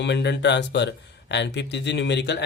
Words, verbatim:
moment and transfer, and fifth is the numerical